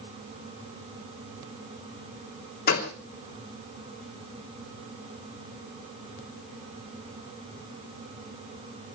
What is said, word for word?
(no speech)